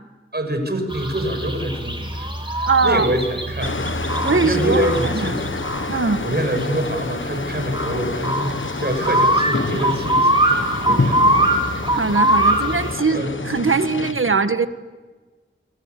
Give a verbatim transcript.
呃，对，猪那个猪小周那种，那个我也想看。我也喜欢。嗯。我现在觉得好像看看美国的，比较特效，去这个去。好的，好的，今天其实很开心跟你聊这个。